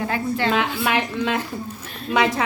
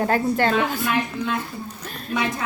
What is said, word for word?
ได้กุญแจมามามามา